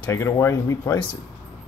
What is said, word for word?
take it away and replace it.